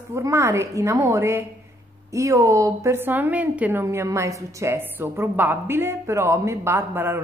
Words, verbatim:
trasformare in amore? Io personalmente non mi è mai successo, probabile, però a me Barbara non